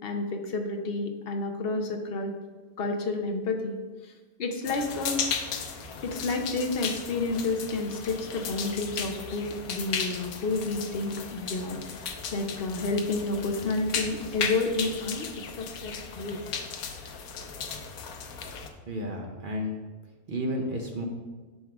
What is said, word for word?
and flexibility and across the cul- cultural empathy. It's like a it's like these experiences can stretch the boundaries of who we uh, who we think we are, like uh, helping a personality evolve in unexpected ways. Yeah, and even a small